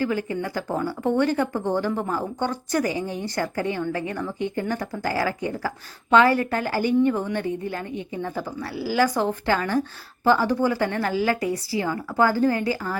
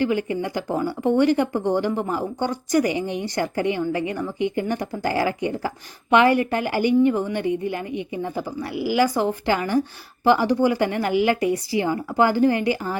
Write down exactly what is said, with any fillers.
അടിപൊളി കിണ്ണത്തപ്പമാണ്. അപ്പോൾ ഒരു കപ്പ് ഗോതമ്പ് മാവും കുറച്ച് തേങ്ങയും ശർക്കരയും ഉണ്ടെങ്കിൽ നമുക്ക് ഈ കിണ്ണത്തപ്പം തയ്യാറാക്കിയെടുക്കാം. പാലിട്ടാൽ അലിഞ്ഞു പോകുന്ന രീതിയിലാണ് ഈ കിണ്ണത്തപ്പം. നല്ല സോഫ്റ്റാണ്, അപ്പോൾ അതുപോലെ തന്നെ നല്ല ടേസ്റ്റിയുമാണ്. അപ്പോൾ അതിനുവേണ്ടി